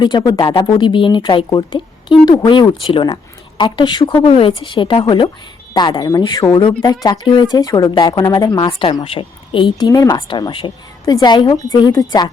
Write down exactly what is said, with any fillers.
যাব দাদা বৌদি বিরিয়ানি ট্রাই করতে, কিন্তু হয়ে উঠছিল না। একটা সুখবর হয়েছে, সেটা হলো দাদার মানে সৌরভদার চাকরি হয়েছে। সৌরভদা এখন আমাদের মাস্টার মশাই, এই টিমের মাস্টার মশাই। তো যাই হোক, যেহেতু চাকরি